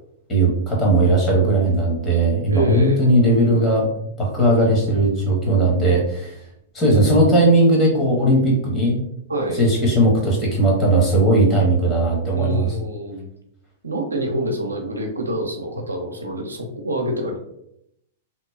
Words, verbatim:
ていう方もいらっしゃるくらいなんで、今本当にレベルが爆上がりしてる状況なんで、そうですね、そのタイミングでこうオリンピックにはい。正式種目として決まったのはすごいいいタイミングだなってう思います。ーん。なんで日本でそんなにブレイクダンスの方が恐れて、そこが上げてないの？